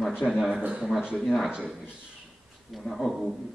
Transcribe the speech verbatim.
Tłumaczenia jakoś tłumaczę inaczej niż na ogół